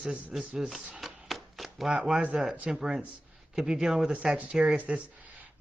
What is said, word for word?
This is, this was, why, why is the Temperance, could be dealing with a Sagittarius. This